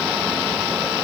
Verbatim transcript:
(no speech)